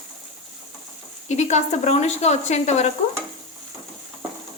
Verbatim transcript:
ఇవి కాస్త బ్రౌనిష్గా వచ్చేంత వరకు